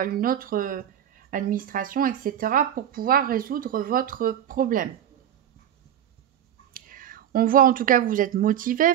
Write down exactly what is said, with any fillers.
une autre administration, et cetera pour pouvoir résoudre votre problème. On voit en tout cas que vous êtes motivé,